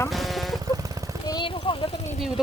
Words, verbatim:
นี่ทุกคนก็จะมีวิว